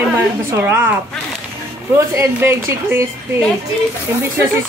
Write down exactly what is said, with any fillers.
Masarap. Fruits and veggie crispy. Imbis na si